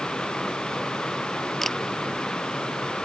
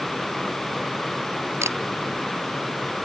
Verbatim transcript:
(no speech)